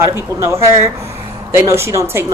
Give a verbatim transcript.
A lot of people know her. They know she don't take no